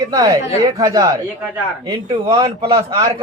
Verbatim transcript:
कितना है? एक हजार इंटू वन प्लस आर